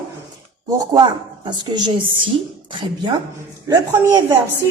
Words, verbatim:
Pourquoi? Parce que j'ai si, très bien. Le premier verbe, si